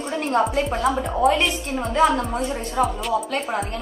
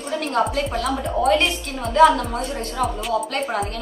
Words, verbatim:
கூட நீங்க அப்ளை பண்ணலாம். பட் ஆயிலி ஸ்கின் வந்து அந்த மாய்ஸ்சரைசர் அவ்வளவு அப்ளை பண்ணாதீங்க.